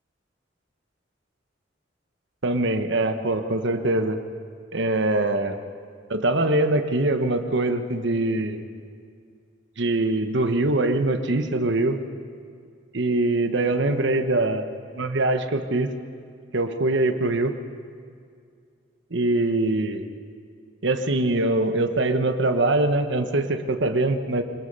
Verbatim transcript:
Também, é, pô, com certeza. É, eu tava lendo aqui algumas coisas assim, de, de, do Rio aí, notícia do Rio, e daí eu lembrei da uma viagem que eu fiz, que eu fui aí pro Rio, e, e assim, eu, eu saí do meu trabalho, né? Eu não sei se você ficou sabendo, mas